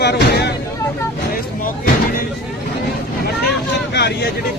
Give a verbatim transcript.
ਹੋਇਆ ਇਸ ਮੌਕੇ ਜਿਹੜੇ ਵੱਡੇ ਅਧਿਕਾਰੀ ਆ ਜਿਹੜੇ